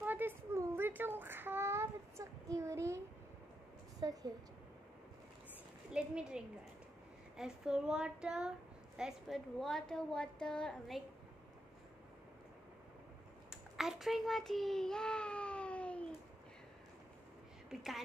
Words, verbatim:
saw this little calf. It's so cutie. So cute. See, let me drink that. As for water, let's put water, water. I'm like, I drink my tea. Yay! We can't.